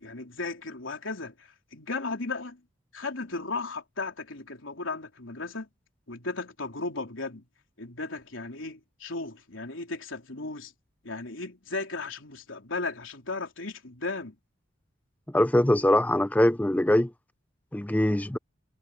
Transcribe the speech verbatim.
يعني تذاكر وهكذا. الجامعه دي بقى خدت الراحه بتاعتك اللي كانت موجوده عندك في المدرسه، وادتك تجربه بجد، ادتك يعني ايه شغل، يعني ايه تكسب فلوس، يعني ايه تذاكر عشان مستقبلك، عشان تعرف تعيش قدام. عارف انت صراحة أنا خايف من اللي جاي، الجيش بقى.